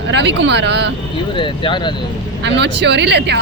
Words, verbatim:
ரவிக்குமாரா இவரு தியாகராஜ் ஐ am not sure இல்ல